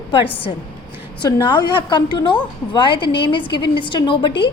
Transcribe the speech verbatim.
person. So now you have come to know why the name is given Mister Nobody.